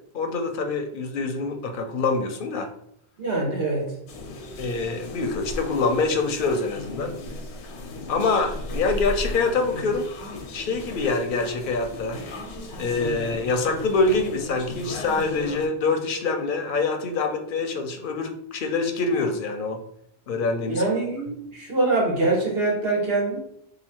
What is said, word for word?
Orada da tabii yüzde yüzünü mutlaka kullanmıyorsun da Yani evet. eee, büyük ölçüde kullanmaya çalışıyoruz en azından. Ama ya gerçek hayata bakıyorum, şey gibi yani gerçek hayatta. Eee, yasaklı bölge gibi sanki hiç sadece dört işlemle hayatı idame etmeye çalışıp öbür şeylere hiç girmiyoruz yani o öğrendiğimiz. Yani şu var abi gerçek hayat derken